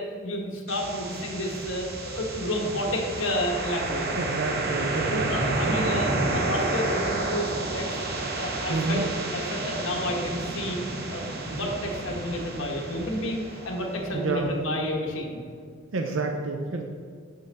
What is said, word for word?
you stop using this uh, robotic uh, language. Exactly. I mean, uh, after mm-hmm. now I can see uh, what text has been written by a human being and what text has been Yeah, written by a machine. exactly.